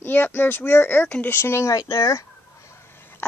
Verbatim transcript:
Yep, there's rear air conditioning right there.